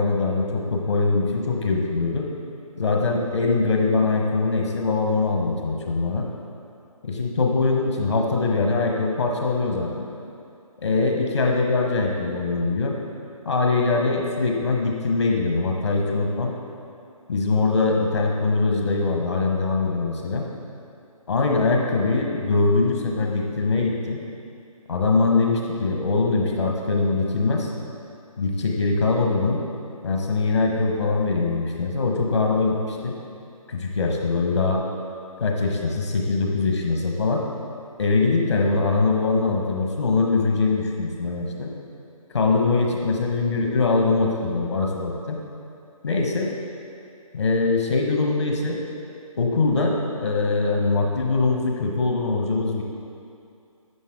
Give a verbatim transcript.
Aralarında topla oynadığım için çok keyifli oluyordu. Zaten en gariban ayakkabı neyse babam onu almaya çalışıyordu bana. E şimdi top oynadığım için haftada bir ara ayakkabı parçalanıyor zaten. E, iki ayda bir anca ayakkabı oynanabiliyor. Haliyle hani sürekli ben diktirmeye gidiyorum. Hatta hiç unutmam. Bizim orada bir tane konduracı dayı vardı. Halen devam ediyor mesela. Aynı ayakkabıyı dördüncü sefer diktirmeye gittim. Adam bana demişti ki, oğlum demişti artık hani bu dikilmez. Dikecek yeri kalmadı mı? Ben sana yeni ayakkabı falan vereyim demişti mesela. O çok ağrıma gitmişti. Küçük yaşta böyle daha kaç yaşındasın? sekiz dokuz yaşındasın falan. Eve gidip de hani bunu ananı babanı anlatamıyorsun. Onların üzüleceğini düşünüyorsun arkadaşlar. Kaldırmaya çık mesela bir yürü yürü ağlamama hatırlıyorum ara sokakta. Neyse. Ee, şey durumunda ise okulda e, maddi durumumuzun kötü olduğunu hocamız